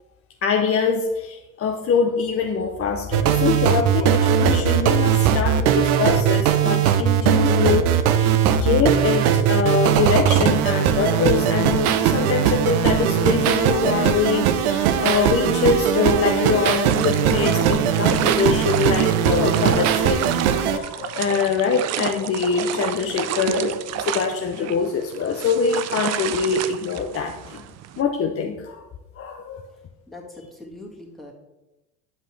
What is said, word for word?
ideas uh, flowed even more faster. So probably automation start the process, but intentionally gave it uh, direction and purpose. And sometimes I feel that is reason why we uh, we just uh, like to witness in calculation like uh, uh, right, and the Chandrasekhar Subhash Chandra Bose as well. So we can't really ignore that. What do you think? That's absolutely correct.